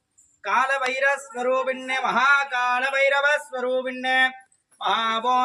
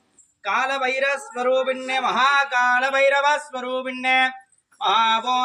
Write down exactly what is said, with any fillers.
काल भैरव स्वरूपिण्य महाकाल भैरव स्वरूपिण्य महाबो